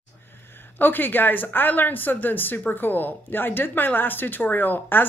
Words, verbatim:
Okay guys, I learned something super cool. I did my last tutorial as